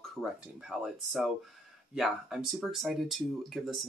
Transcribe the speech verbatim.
correcting palette. So yeah, I'm super excited to give this an